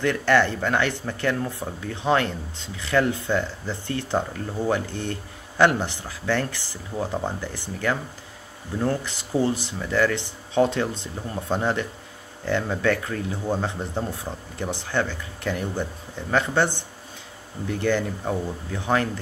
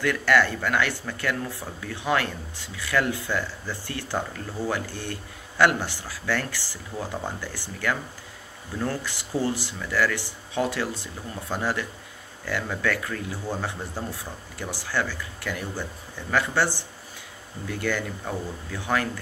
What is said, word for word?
غير ا، يبقى انا عايز مكان مفرد behind بخلف the theater اللي هو الايه المسرح. بانكس اللي هو طبعا ده اسم جمع، بنوك schools مدارس، hotels اللي هم فنادق، اما باكري اللي هو مخبز ده مفرد. الإجابة الصحيحة باكري. كان يوجد مخبز بجانب او behind